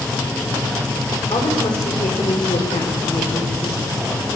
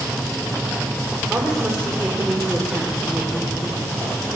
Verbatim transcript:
How much was he taking into account?